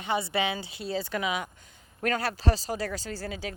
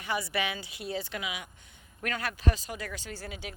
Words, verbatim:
husband, he is gonna, we don't have post hole digger, so he's gonna dig